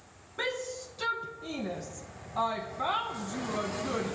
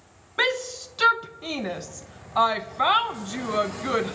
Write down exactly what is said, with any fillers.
Mister Penis, I found you a good